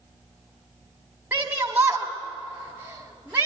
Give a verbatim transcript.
Leave me alone! Leave